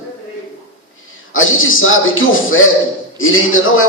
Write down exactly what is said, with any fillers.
A gente sabe que o feto, ele ainda não é